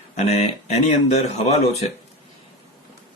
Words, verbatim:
અને એની અંદર હવાલો છે